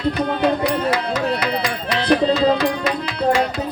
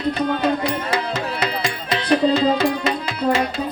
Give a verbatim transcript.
ক্ষমা করবেন, সকলে ভালো থাকবেন, ভালো রাখবেন।